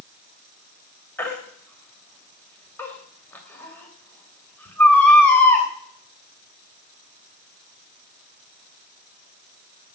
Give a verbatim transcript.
(no speech)